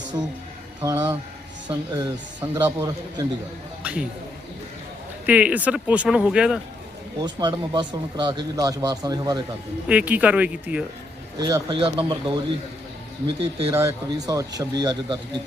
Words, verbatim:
ਸੂ ਥਾਣਾ ਸੰਗ ਸੰਗਰਾਪੁਰ ਚੰਡੀਗੜ੍ਹ। ਠੀਕ। ਤੇ ਸਰ ਪੋਸਟਮਾਰਟਮ ਹੋ ਗਿਆ ਇਹਦਾ? ਪੋਸਟਮਾਰਟਮ ਬਸ ਹੁਣ ਕਰਾ ਕੇ ਜੀ ਲਾਸ਼ ਵਾਰਸਾਂ ਦੇ ਹਵਾਲੇ ਕਰ ਦਿੱਤੀ। ਇਹ ਕੀ ਕਾਰਵਾਈ ਕੀਤੀ ਆ? ਇਹ ਐਫ ਆਈ ਆਰ ਨੰਬਰ ਦੋ ਜੀ ਮਿਤੀ ਤੇਰਾਂ ਇੱਕ ਵੀਹ ਸੌ ਛੱਬੀ ਅੱਜ ਦਰਜ ਕੀਤੀ।